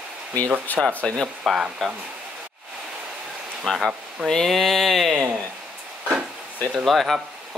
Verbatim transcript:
มีรสชาติใส่เนื้อปลาครับมาครับนี่เสร็จเรียบร้อยครับ